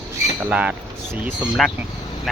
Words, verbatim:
ตลาดศรีสมนัก